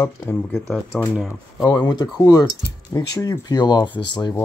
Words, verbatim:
up, and we'll get that done now. Oh, and with the cooler, make sure you peel off this label.